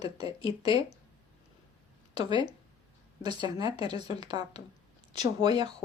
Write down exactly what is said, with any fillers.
будете йти, то ви досягнете результату. Чого я хочу.